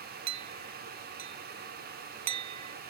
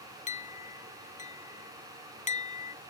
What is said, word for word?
(no speech)